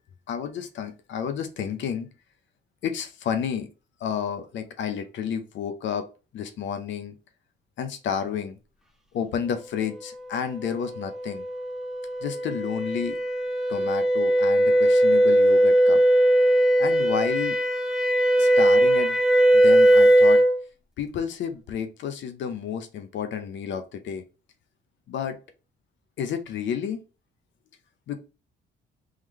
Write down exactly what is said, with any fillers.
I was just th- I was just thinking, it's funny. Uh, like I literally woke up this morning and starving, opened the fridge and there was nothing, just a lonely tomato and a questionable yogurt cup. And while staring at them, I thought people say breakfast is the most important meal of the day, but is it really? Be-